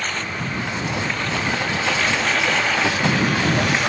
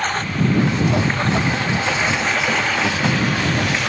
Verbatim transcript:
(no speech)